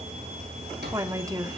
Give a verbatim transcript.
Twilight dear.